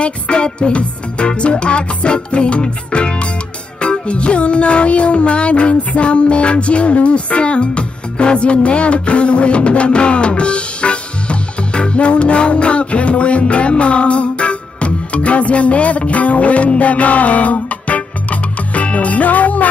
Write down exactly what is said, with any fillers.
Next step is to accept things. You know you might win some and you lose some, 'cause you never can win them all. No, no one can win them all, 'cause you never can win them all. No, no